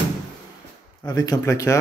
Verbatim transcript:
avec un placard.